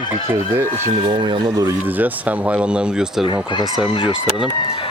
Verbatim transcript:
Bitirdi. Şimdi babamın yanına doğru gideceğiz. Hem hayvanlarımızı gösterelim hem kafeslerimizi gösterelim.